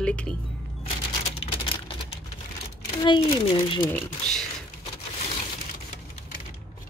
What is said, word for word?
alecrim. Aí, minha gente.